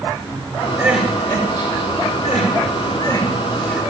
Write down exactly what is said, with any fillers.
(no speech)